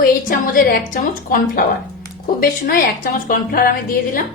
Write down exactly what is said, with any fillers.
এই চামচের এক চামচ কর্নফ্লাওয়ার, খুব বেশি নয়, এক চামচ কর্নফ্লাওয়ার আমি দিয়ে দিলাম।